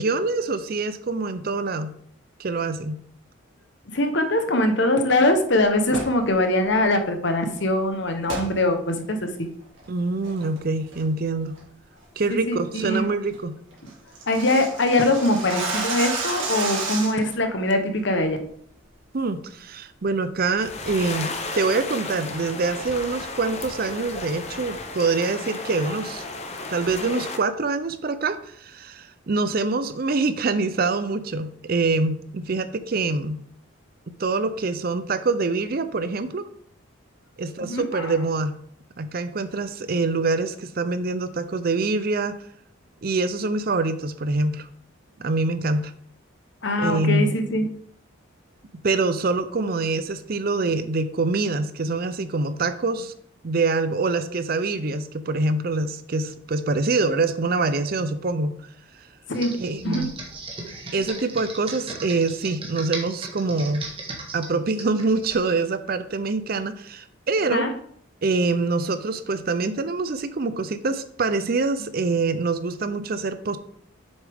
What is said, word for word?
regiones o si es como en todo lado que lo hacen? Sí, encuentras como en todos lados, pero a veces como que varía la, la preparación o el nombre o cositas así. Mm, ok, entiendo. Qué Sí, sí. rico, suena muy ¿Y rico. allá hay algo como parecido a eso o cómo es la comida típica de allá? Mm, Bueno, acá eh, te voy a contar, desde hace unos cuantos años, de hecho, podría decir que unos, tal vez de unos cuatro años para acá, nos hemos mexicanizado mucho. Eh, fíjate que todo lo que son tacos de birria, por ejemplo, está Ujú. súper de moda. Acá encuentras eh, lugares que están vendiendo tacos de birria y esos son mis favoritos, por ejemplo. A mí me encanta. Ah, ok, Eh, sí, sí. pero solo como de ese estilo de, de comidas, que son así como tacos de algo, o las quesabirrias, que por ejemplo, las que es pues parecido, ¿verdad? Es como una variación, supongo. Sí. Eh, Ujú. Ese tipo de cosas, eh, sí, nos hemos como apropiado mucho de esa parte mexicana, pero Ah, eh, nosotros pues también tenemos así como cositas parecidas. Eh, nos gusta mucho hacer pozole,